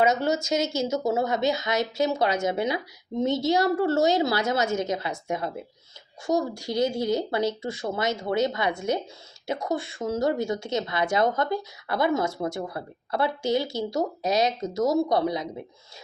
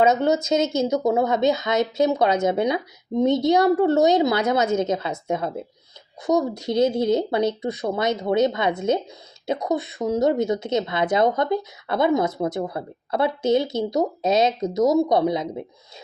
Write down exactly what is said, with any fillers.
বড়াগুলো ছেড়ে কিন্তু কোনোভাবে হাই ফ্লেম করা যাবে না, মিডিয়াম টু লোয়ের মাঝামাঝি রেখে ভাজতে হবে। খুব ধীরে ধীরে মানে একটু সময় ধরে ভাজলে এটা খুব সুন্দর ভিতর থেকে ভাজাও হবে, আবার মচমচেও হবে, আবার তেল কিন্তু একদম কম লাগবে।